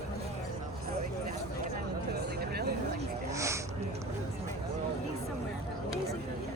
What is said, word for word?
He's somewhere.